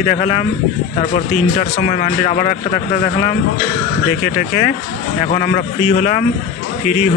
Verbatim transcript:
দেখালাম, তারপর তিনটার সময় মান্ডির আবার একটা ডাক্তার দেখালাম, দেখে টেকে এখন আমরা ফ্রি হলাম। ফ্রি